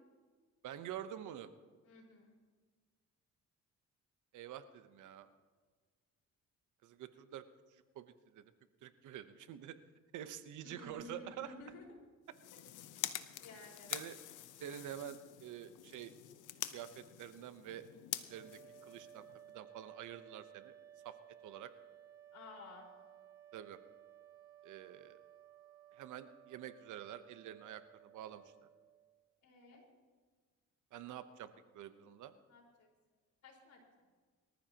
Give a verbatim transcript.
Ben gördüm bunu. Hı hı. Eyvah dedim ya. Kızı götürdüler küçücük Hobbit'i dedim. Hüptürük dedim. Şimdi hepsi yiyecek orada. Yani. Senin, senin hemen e, şey kıyafetlerinden ve üzerindeki kılıçtan, takıdan falan ayırdılar seni. Saf et olarak. Aa. Tabii. Ee, hemen yemek üzereler. Ellerini ayaklarını bağlamışlar. Ee? Ben ne yapacağım peki böyle bir durumda? Ne yapacaksın? Taş mı atacaksın?